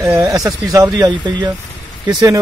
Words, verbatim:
S S P ਸਾਹਿਬ ਦੀ ਆਈ ਪਈ ਆ, ਕਿਸੇ ਨੇ